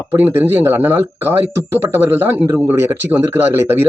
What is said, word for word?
அப்படின்னு தெரிஞ்சு எங்கள் அண்ணனால் காரி துப்பப்பட்டவர்கள் தான் இன்று உங்களுடைய கட்சிக்கு வந்திருக்கிறார்களே தவிர